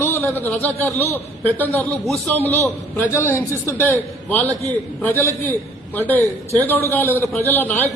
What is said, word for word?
లేకపోతే రజాకారులు, పెత్తందారులు, భూస్వాములు ప్రజలను హింసిస్తుంటే వాళ్ళకి ప్రజలకి అంటే చేదోడుగా లేదంటే ప్రజల నాయకులు